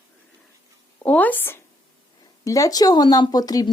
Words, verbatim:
Ось для чого нам потрібно